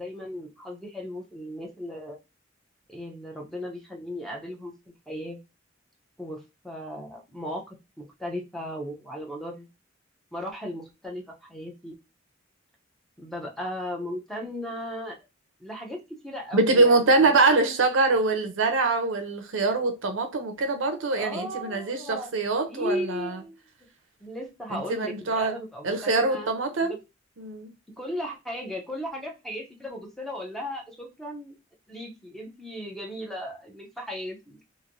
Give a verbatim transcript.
دايما حظي حلو في الناس اللي, اللي ربنا بيخليني أقابلهم في الحياة وفي مواقف مختلفة وعلى مدار مراحل مختلفة في حياتي. ببقى ممتنة لحاجات كتيرة قوي بتبقي ممتنة يعني. بقى للشجر والزرع والخيار والطماطم وكده برضو، يعني انت من هذه اه الشخصيات ولا ايه لسه انت هقول من لك بتوع انا ببقى الخيار ممتنة والطماطم؟ مم. كل حاجة كل حاجة في حياتي كده ببص لها واقول لها شكرا ليكي، انتي جميلة انك في حياتي.